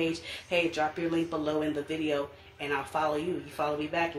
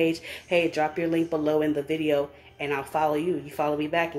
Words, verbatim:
page. Hey, drop your link below in the video and I'll follow you. You follow me back.